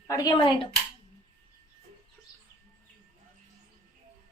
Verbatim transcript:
ಅಡುಗೆ ಮನೆದು